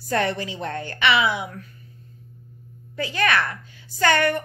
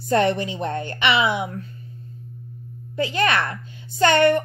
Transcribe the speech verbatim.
So anyway, um, but yeah, so